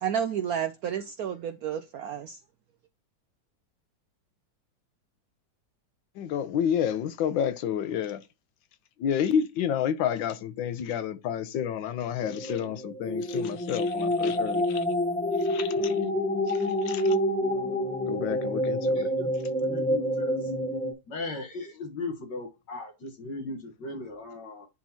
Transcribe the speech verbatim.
I know he left, but it's still a good build for us. Go, we yeah, let's go back to it. Yeah, yeah. He, you know, he probably got some things he got to probably sit on. I know I had to sit on some things too myself when I first heard it. Go back and look into it. Man, it's beautiful though. I just hear you just really uh